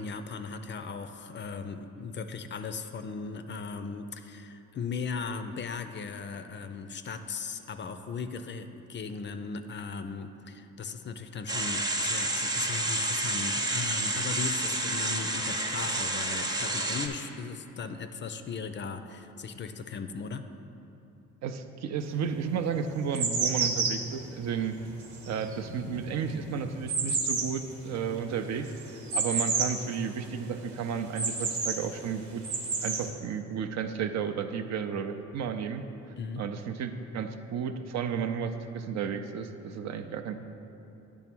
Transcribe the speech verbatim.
Japan hat ja auch ähm, wirklich alles von ähm, Meer, Berge, ähm, Stadt, aber auch ruhigere Gegenden. Ähm, das ist natürlich dann schon sehr, sehr interessant. Ähm, aber wie ist das denn dann mit der Sprache? Weil ich glaube, mit Englisch ist es dann etwas schwieriger, sich durchzukämpfen, oder? Es, es würde ich mal sagen, es kommt so an, wo man unterwegs ist. Also in, äh, das mit, mit Englisch ist man natürlich nicht so gut äh, unterwegs, aber man kann für die wichtigen Sachen kann man eigentlich heutzutage auch schon gut einfach Google Translator oder DeepL oder was immer nehmen. Mhm. Aber das funktioniert ganz gut, vor allem wenn man nur was unterwegs ist. Das ist eigentlich gar kein